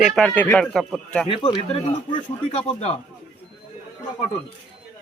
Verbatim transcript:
Paper paper কাপড়টা ভিতরে কিন্তু পুরো সুতি কাপড় দেওয়া, পুরো কটন।